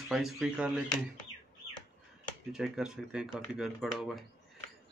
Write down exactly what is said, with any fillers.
सफाई सफाई कर लेते हैं। ये चेक कर सकते हैं काफ़ी गर्द पड़ा हुआ है।